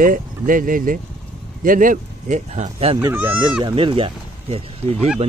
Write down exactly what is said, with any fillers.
ए, ले ले ले ये ले ये हाँ मिल गया मिल गया मिल गया ये सीधी बन